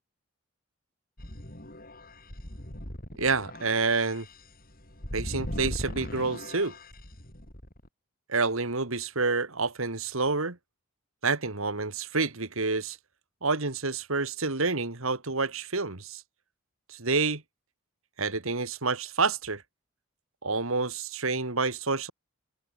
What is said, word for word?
Yeah, and pacing plays a big role too. Early movies were often slower, letting moments breathe because audiences were still learning how to watch films. Today, editing is much faster, almost trained by social.